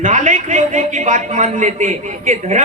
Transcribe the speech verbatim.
नालायक लोगों की बात मान लेते कि धर्म